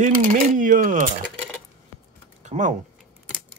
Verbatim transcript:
In Mania. Come on.